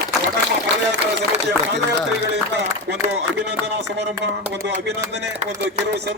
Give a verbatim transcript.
ನಮ್ಮ ಪಾದಯಾತ್ರಾ ಸಮಿತಿಯ ಪಾದಯಾತ್ರಿಗಳಿಂದ ಒಂದು ಅಭಿನಂದನಾ ಸಮಾರಂಭ, ಒಂದು ಅಭಿನಂದನೆ, ಒಂದು ಕೆಲವು